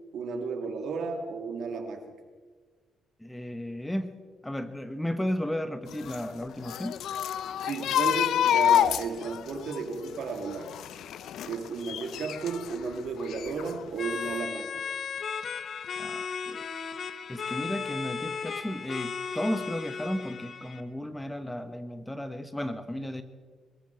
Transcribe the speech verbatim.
una nube voladora o un ala mágica. Eh, a ver, ¿me puedes volver a repetir la, la última opción? Sí, ¿cuál es uh, el transporte de Goku para volar? ¿Es una jet capsule, una nube voladora o una ala mágica? Es que mira que en la jet capsule eh, todos creo viajaron porque como Bulma era la, la inventora de eso, bueno, la familia de